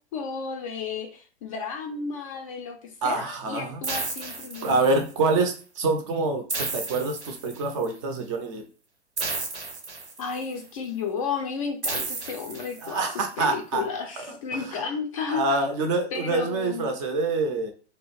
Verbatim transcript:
o de drama, de lo que sea, y Ajá. actúa siempre A bien. ver, ¿cuáles son como que te acuerdas tus películas favoritas de Johnny Depp? Ay, es que yo, a mí me encanta ese hombre, todas sus películas, me encanta, Ah, yo una, una vez me pero disfracé de,